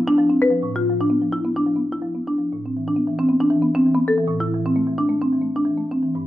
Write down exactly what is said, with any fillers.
(no speech)